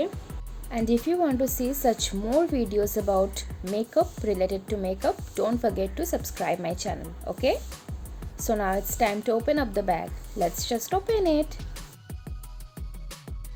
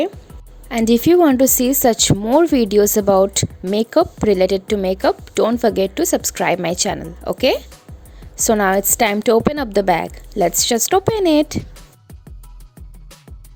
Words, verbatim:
And if you want to see such more videos about makeup related to makeup, don't forget to subscribe my channel, okay? So now it's time to open up the bag. Let's just open it.